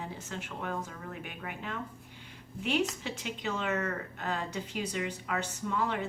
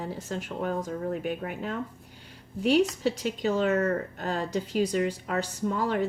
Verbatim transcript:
and essential oils are really big right now. These particular uh, diffusers are smaller